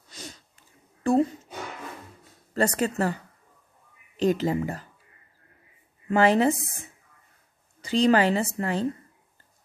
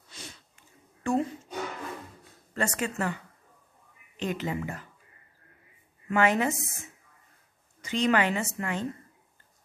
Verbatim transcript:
two plus कितना eight lambda minus three minus nine